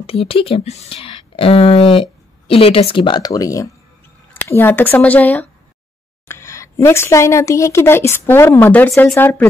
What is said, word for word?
है, ठीक है। इलेटस की बात हो रही है, यहां तक समझ आया। नेक्स्ट लाइन आती है कि the spore mother cells are